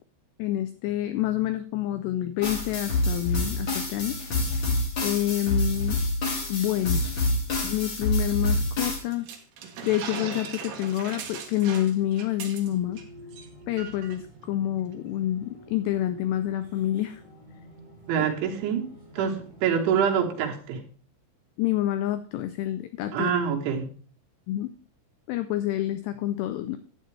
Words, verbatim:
en este, más o menos como dos mil veinte hasta, dos mil, hasta este año. Eh, bueno, mi primer mascota, de hecho fue el gato que tengo ahora, pues, que no es mío, es de mi mamá, pero pues es como un integrante más de la familia. ¿Verdad que sí? Entonces, pero tú lo adoptaste. Mi mamá lo adoptó, es el gato. Ah, ok. Uh-huh. Pero pues él está con todos, ¿no?